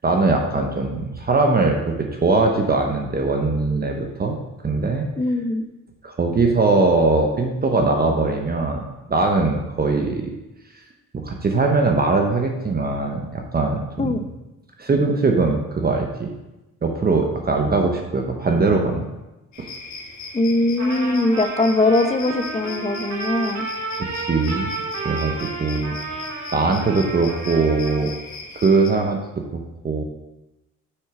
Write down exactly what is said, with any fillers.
나는 약간 좀 사람을 그렇게 좋아하지도 않는데 원래부터 근데 음, 거기서 삔또가 나가버리면 나는 거의 뭐 같이 살면은 말은 하겠지만 약간 좀 어, 슬금슬금 그거 알지? 옆으로 약간 안 가고 싶고 약간 반대로 가는. 음, 약간 멀어지고 싶다는 거군요. 그치. 그래가지고 나한테도 그렇고 그 사람한테도 그렇고